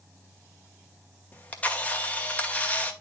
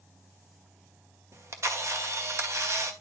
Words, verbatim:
(no speech)